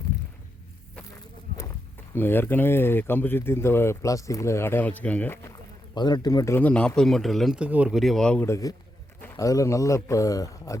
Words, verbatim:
ஏற்கனவே கம்பு சுற்றி இந்த பிளாஸ்டிக்கில் அடையாளம் வச்சுக்காங்க. பதினெட்டு மீட்டர்லேருந்து நாற்பது மீட்டர் லென்த்துக்கு ஒரு பெரிய வாவு கிடக்கு. அதில் நல்ல இப்போ